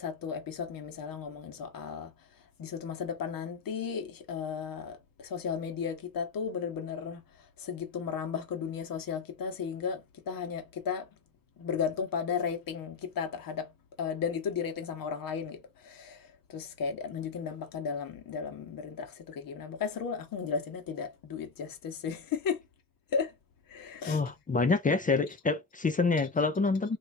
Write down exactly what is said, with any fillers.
satu episode yang misalnya ngomongin soal di suatu masa depan nanti uh, sosial media kita tuh benar-benar segitu merambah ke dunia sosial kita sehingga kita hanya kita bergantung pada rating kita terhadap uh, dan itu di rating sama orang lain gitu. Terus kayak nunjukin dampaknya dalam dalam berinteraksi itu kayak gimana. Makanya seru lah, aku ngejelasinnya tidak do it justice sih. Oh, banyak ya seri eh, seasonnya. Kalau aku nonton